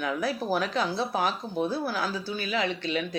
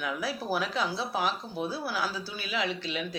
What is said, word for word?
அதனால தான் இப்போ உனக்கு அங்கே பார்க்கும்போது அந்த துணியில் அழுக்கு இல்லைன்னு